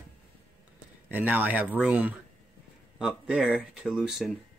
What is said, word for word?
And now I have room up there to loosen